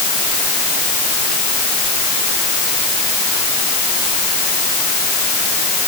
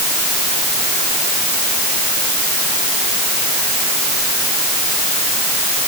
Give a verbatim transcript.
(no speech)